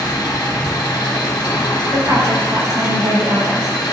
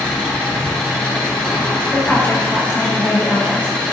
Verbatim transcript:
The process lasts only by the hours.